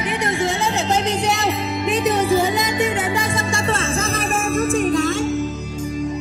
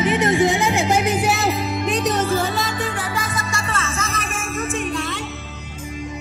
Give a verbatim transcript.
Đi từ dưới lên để quay video. Đi từ dưới lên, từ đến đây xong ta tỏa ra hai bên giúp chị cái.